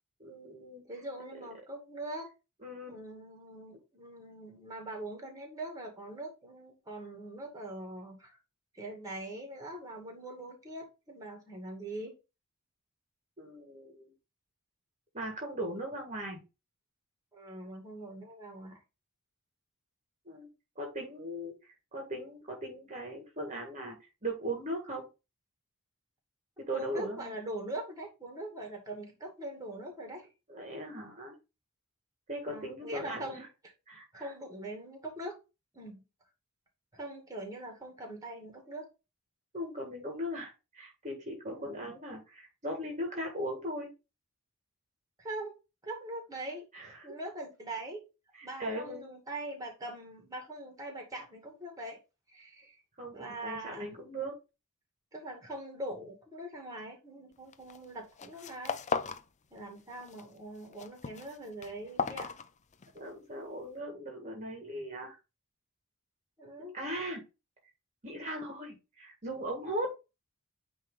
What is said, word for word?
Ừm, ví dụ như một cốc nước, Ừm. ừm, ừm, mà bà uống gần hết nước rồi có nước, ưm, còn nước ở phía đáy nữa bà vẫn muốn uống tiếp thì bà phải làm gì? Ừm. Mà không đổ nước ra ngoài. Ờ, mà không đổ nước ra ngoài. Ừm, có tính có tính có tính cái phương án là được uống nước không? Chứ tôi Uống đâu đổ nước ra gọi ngoài. là đổ nước rồi đấy, uống nước gọi là cầm cái cốc lên đổ nước rồi đấy. Vậy á hả? Thế có Ờ, tính cái nghĩa phương là án không không đụng đến cốc nước. Ừm. Không, kiểu như là, không cầm tay đến cốc nước. Không cầm đến cốc nước à? Thì chỉ có phương Ừm. án là rót ly nước khác uống thôi. Không, cốc nước đấy, nước ở dưới đáy, bà Trời không ơi! dùng tay bà cầm bà không dùng tay bà chạm đến cốc nước đấy. Không dùng tay chạm Và đến cốc nước. tức là không đổ cốc nước ra ngoài ấy, không không không lật cốc nước ra ấy. Thì làm sao mà uống uống được cái nước ở dưới kia? Làm sao uống nước được ở đáy ly á? Ừm. À! Nghĩ ra rồi, dùng ống hút.